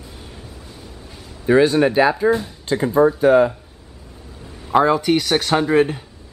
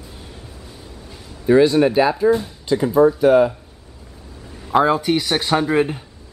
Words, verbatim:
There is an adapter to convert the R L T six hundred